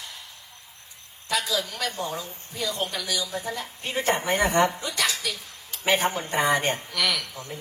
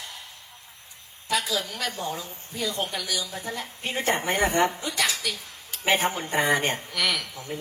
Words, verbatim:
ถ้าเกิดไม่บอกเราพี่ก็คงจะลืมไปซะแล้วพี่รู้จักไหมล่ะครับรู้จักสิแม่ทัพมนตราเนี่ยอืมผมไม่